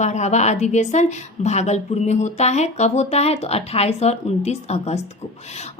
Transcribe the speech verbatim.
बारहवां अधिवेशन भागलपुर में होता है। कब होता है? तो अट्ठाईस और उनतीस अगस्त को।